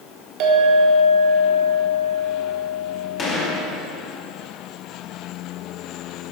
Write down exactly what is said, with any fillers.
(no speech)